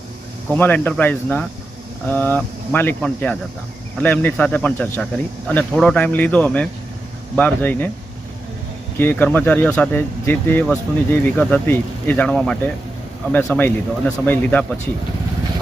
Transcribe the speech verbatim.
કોમલ એન્ટરપ્રાઇઝના માલિક પણ ત્યાં જ હતા, એટલે એમની સાથે પણ ચર્ચા કરી અને થોડો ટાઈમ લીધો અમે બહાર જઈને કે કર્મચારીઓ સાથે જે તે વસ્તુની જે વિગત હતી એ જાણવા માટે અમે સમય લીધો અને સમય લીધા પછી